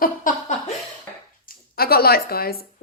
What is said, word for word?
I got lights, guys.